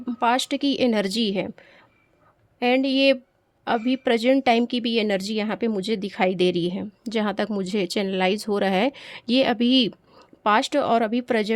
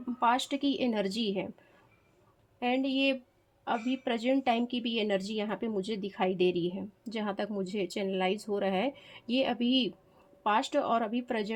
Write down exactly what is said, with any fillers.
Past की energy है and ये अभी प्रेजेंट टाइम की भी एनर्जी यहाँ पे मुझे दिखाई दे रही है। जहाँ तक मुझे चैनलाइज हो रहा है, ये अभी पास्ट और अभी प्रेजेंट